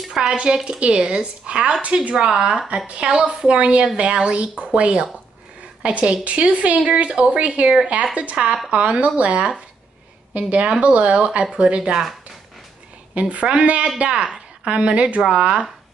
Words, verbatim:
project is how to draw a California Valley quail. I take two fingers over here at the top on the left, and down below I put a dot. And from that dot, I'm going to draw